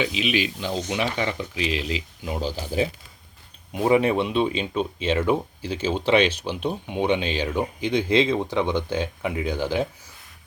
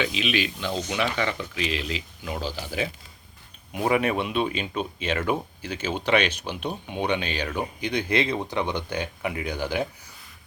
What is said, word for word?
ಇಲ್ಲಿ ನಾವು ಗುಣಾಕಾರ ಪ್ರಕ್ರಿಯೆಯಲ್ಲಿ ನೋಡೋದಾದರೆ ಮೂರನೇ ಒಂದು ಇಂಟು ಎರಡು, ಇದಕ್ಕೆ ಉತ್ತರ ಎಷ್ಟು ಬಂತು? ಮೂರನೇ ಎರಡು. ಇದು ಹೇಗೆ ಉತ್ತರ ಬರುತ್ತೆ ಕಂಡುಹಿಡಿಯೋದಾದರೆ